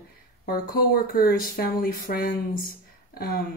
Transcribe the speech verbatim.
our coworkers, family, friends, um,